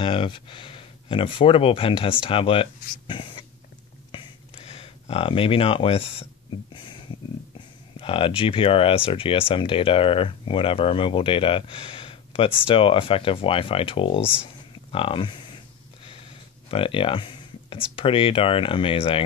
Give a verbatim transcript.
have an affordable pen test tablet, uh, maybe not with uh, G P R S or G S M data or whatever, mobile data, but still effective Wi-Fi tools. Um, but yeah, it's pretty darn amazing.